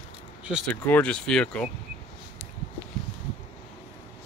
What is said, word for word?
Just a gorgeous vehicle.